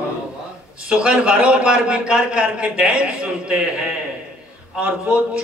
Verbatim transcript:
सुखनवरों पर भी कर करके दैन सुनते हैं और वो